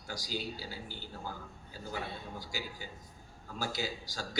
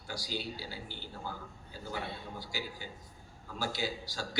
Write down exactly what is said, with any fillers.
തസ്യൈ ജനനീ നമഃ എന്ന് പറഞ്ഞ് നമസ്കരിക്കുക. അമ്മയ്ക്ക് സദ്ഗതി